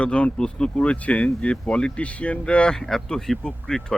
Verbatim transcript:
সাধারণ প্রশ্ন করেছেন যে পলিটিশিয়ানরা এত হিপোক্রিট হয়